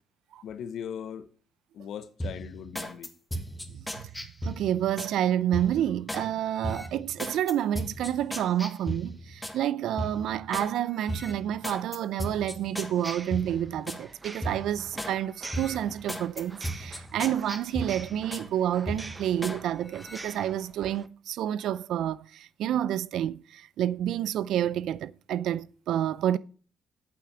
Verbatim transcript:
What is your worst childhood memory? Okay, worst childhood memory. Uh, it's it's not a memory. It's kind of a trauma for me. Like uh, my, as I've mentioned, like my father never let me to go out and play with other kids because I was kind of too sensitive for things. And once he let me go out and play with other kids because I was doing so much of, uh, you know, this thing, like being so chaotic at that at that uh, particular